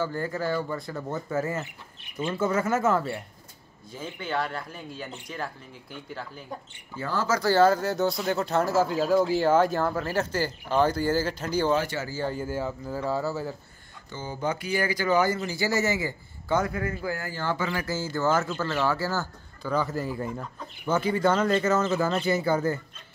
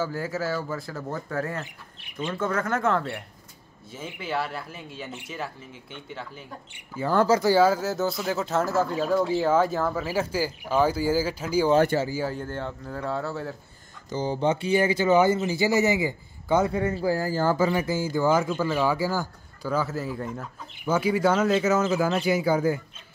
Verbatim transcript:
आप लेकर आए हो बरसड़ा बहुत प्यारे हैं, तो उनको रखना कहाँ पे है? यहीं पे यार रख लेंगे या नीचे रख लेंगे, कहीं पे रख लेंगे। यहाँ पर तो यार दोस्तों देखो ठंड काफ़ी ज़्यादा होगी, आज यहाँ पर नहीं रखते। आज तो ये देखे ठंडी हवा आ रही है, ये दे आप नज़र आ रहा होगा इधर। तो बाकी ये है कि चलो आज इनको नीचे ले जाएंगे, कल फिर इनको यहाँ पर ना कहीं दीवार के ऊपर लगा के ना तो रख देंगे कहीं ना। बाकी भी दाना लेकर आओ, उनको दाना चेंज कर दे।